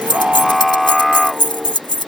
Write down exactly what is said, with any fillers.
(no speech)